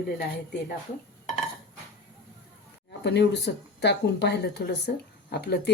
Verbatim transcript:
दिलेलं आहे तेल आपण आपण एवढंसं टाकून पाहिलं थोडंसं आपलं तेल